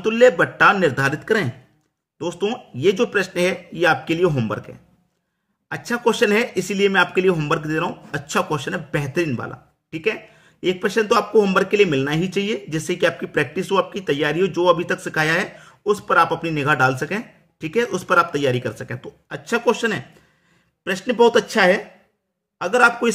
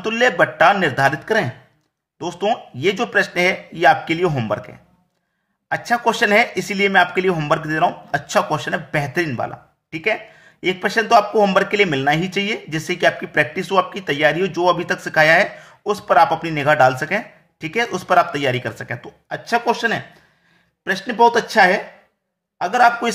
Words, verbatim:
समतुल्य बट्टा निर्धारित करें। दोस्तों ये जो प्रश्न है ये आपके लिए होमवर्क है। अच्छा क्वेश्चन है, इसीलिए मैं आपके लिए होमवर्क दे रहा हूं। अच्छा क्वेश्चन है, बेहतरीन वाला। ठीक है, एक प्रश्न तो आपको होमवर्क के लिए मिलना ही चाहिए, जिससे कि आपकी प्रैक्टिस हो, आपकी तैयारी हो, जो अभी तक सिखाया है उस पर आप अपनी निगाह डाल सकें। ठीक है, उस पर आप तैयारी कर सकें। तो अच्छा क्वेश्चन है, प्रश्न बहुत अच्छा है। अगर आपको